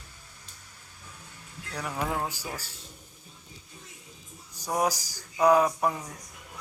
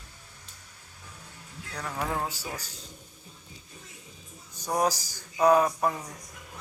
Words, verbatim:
Yan ang ano, sauce. Sauce, uh, pang